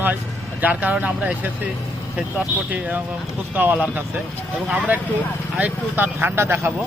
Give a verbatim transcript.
হয়, যার কারণে আমরা এসেছি সেই চটপটি এবং ফুচকাওয়ালার কাছে, এবং আমরা একটু আরেকটু তার ঠান্ডা দেখাবো।